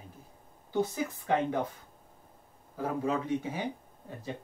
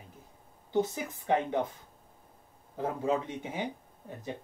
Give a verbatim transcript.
तो six kind of, अगर हम ब्रॉडली कहें एडजेक्टिव